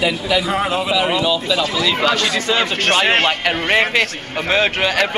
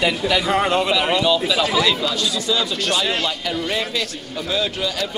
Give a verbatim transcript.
then, then fair enough, then I'll believe that. She deserves a trial like a rapist, a murderer, everyone.